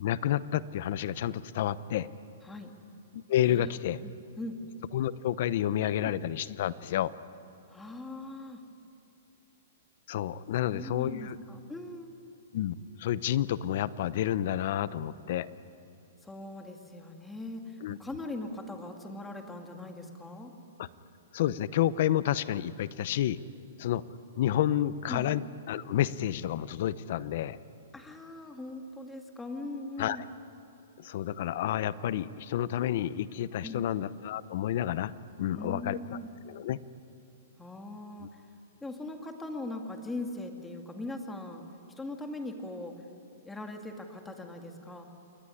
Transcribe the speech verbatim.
亡くなったっていう話がちゃんと伝わって、はい。メールが来て、うん。そこの教会で読み上げられたりしてたんですよ。ああ。そう。なのでそういう、そうなんですか。うん。うん、そういう人徳もやっぱ出るんだなと思って。そうですよね。うん。かなりの方が集まられたんじゃないですか？あ、そうですね。教会も確かにいっぱい来たし、その日本から、うん。あの、メッセージとかも届いてたんで、ああ、ほんとですか。うんはい。うん。そう、だから、ああ、やっぱり人のために生きてた人なんだなと思いながら、ううん、お別れしたんでん。すけどね。ああ、でもその方のなんか人生っていうか、皆さん人のためにこうやられてた方じゃないですか。